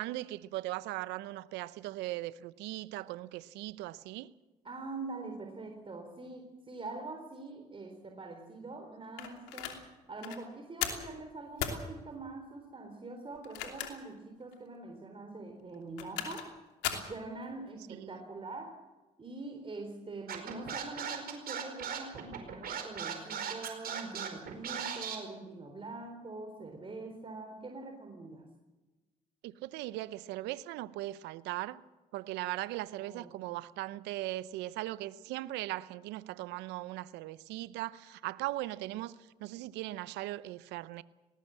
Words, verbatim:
y que tipo te vas agarrando unos pedacitos de, de frutita con un quesito así. Ándale, perfecto. Sí, sí, algo así, este, parecido, nada más que a lo mejor quisiera hacerles algo un poquito más sustancioso. Creo que los sanduchitos que me mencionas de, de migaja suenan espectacular. Y este, no solamente ustedes llevan como vino blanco, cerveza, ¿qué me recomiendas? Y yo te diría que cerveza no puede faltar, porque la verdad que la cerveza es como bastante, sí, es algo que siempre el argentino está tomando una cervecita. Acá, bueno, tenemos, no sé si tienen allá eh, Fernet.